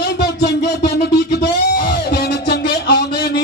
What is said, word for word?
ਚੰਗੇ ਦਿਨ ਡੀਕਦੇ ਦਿਨ ਚੰਗੇ ਆਉਂਦੇ ਨਹੀਂ।